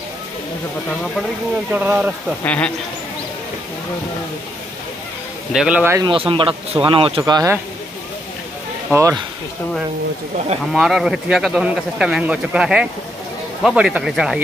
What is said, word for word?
मुझे पता ना पड़ रही कि चढ़ रहा रास्ता। देख लो गाइस, मौसम बड़ा सुहाना हो चुका है और सिस्टम हैंग हो चुका है। हमारा रोहितिया का दोनों का सिस्टम हैंग हो चुका है। बहुत बड़ी तकड़ी चढ़ाई।